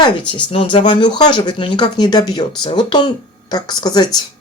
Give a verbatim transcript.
нравитесь, но он за вами ухаживает, но никак не добьется. Вот он, так сказать,